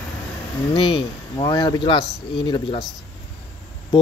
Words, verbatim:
Ini mau yang lebih jelas, ini lebih jelas.